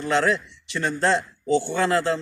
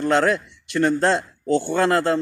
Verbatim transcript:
Çınında okugan adam